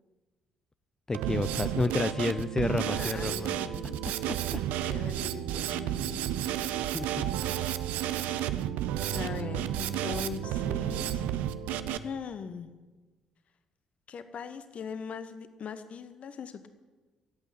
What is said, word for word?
Te equivocas. No, mentira, sí es, sí es Roma, sí es Roma. A ver, entonces, hmm, ¿qué país tiene más, li- más islas en su